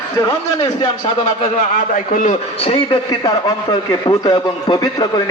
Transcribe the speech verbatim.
যে রমজানে সিয়াম সাধনা আদায় করলো সেই ব্যক্তি তার অন্তরকে পুত এবং পবিত্র করে